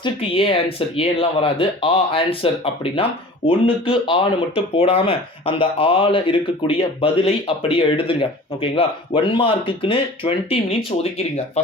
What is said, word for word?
ஃபஸ்ட்டுக்கு A answer, ஏன்லாம் வராது, ஆ answer அப்படின்னா ஒன்றுக்கு ஆன்னு மட்டும் போடாமல் அந்த ஆல இருக்கக்கூடிய பதிலை அப்படியே எழுதுங்க. ஓகேங்களா? One மார்க்குக்குன்னு twenty minutes ஒதுக்கிடுங்க.